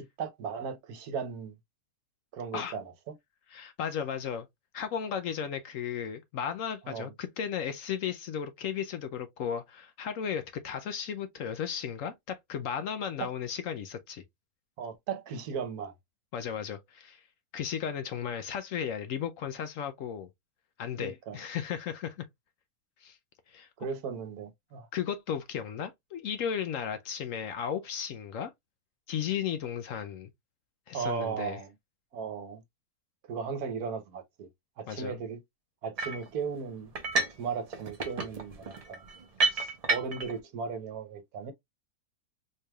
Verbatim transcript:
딱 만화 그 시간 그런 거 있지 아, 않았어? 맞아, 맞아. 학원 가기 전에 그 만화, 맞아. 어, 그때는 에스비에스도 그렇고 케이비에스도 그렇고 하루에 그 다섯 시부터 여섯 시인가? 딱 그 만화만 딱, 나오는 시간이 있었지. 어, 딱 그 시간만. 맞아, 맞아. 그 시간은 정말 사수해야 돼. 리모컨 사수하고 안 돼. 그러니까 어, 그랬었는데. 아, 그것도 기억나? 일요일 날 아침에 아홉 시인가? 디즈니 동산 했었는데, 어, 어, 그거 항상 일어나서 봤지. 아침 맞아. 애들이, 아침을 깨우는, 주말 아침을 깨우는, 뭐랄까, 어른들의 주말의 명언가 있다네?